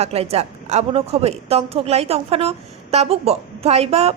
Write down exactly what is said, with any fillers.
aklai jak abono khobai tongthok lai tongphano tabuk bo bhaiba